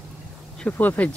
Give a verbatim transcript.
شوفوا